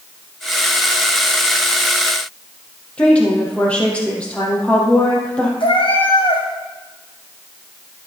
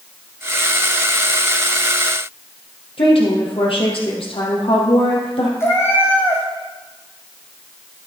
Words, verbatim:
Drayton before Shakespeare's time called Warwick the